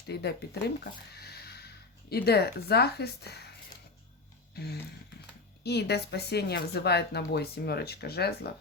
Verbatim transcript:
йде підтримка, йде захист, і йде спасіння, взиває на бой сімерочка жезлів.